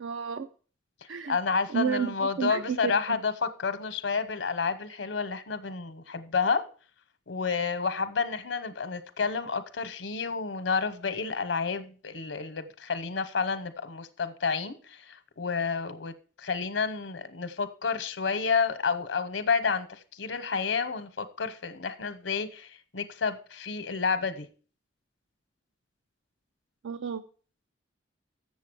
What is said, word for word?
اه. انا حاسه ان وبنشوف الموضوع معاكي بصراحه كده. ده فكرنا شويه بالالعاب الحلوه اللي احنا بنحبها، و- وحابه ان احنا نبقى نتكلم اكتر فيه ونعرف باقي الالعاب اللي اللي بتخلينا فعلا نبقى مستمتعين، و... وتخلينا ن- نفكر شويه، او او نبعد عن تفكير الحياه ونفكر في ان احنا ازاي نكسب في اللعبه دي. اه.